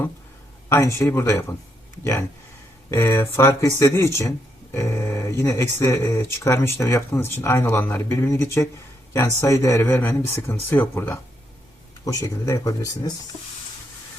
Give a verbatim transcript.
Aynı şeyi burada yapın. Yani e, farkı istediği için e, yine eksi e, çıkarma işlemi yaptığınız için aynı olanlar birbirine gidecek. Yani sayı değeri vermenin bir sıkıntısı yok burada. Bu şekilde de yapabilirsiniz.